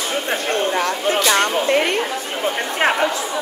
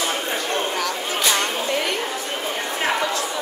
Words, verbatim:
Gamberi.